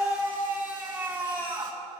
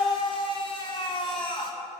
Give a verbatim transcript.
(no speech)